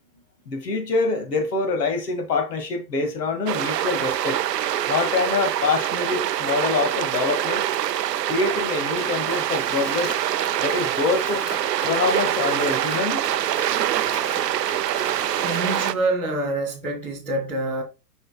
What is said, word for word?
The future, therefore, lies in a partnership based on mutual respect, not on a passionate model of development, creating a new template for progress that is both autonomous and human. Mutual uh, respect is that. Uh,